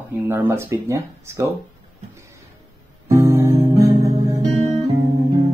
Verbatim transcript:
yung normal speed niya. Let's go.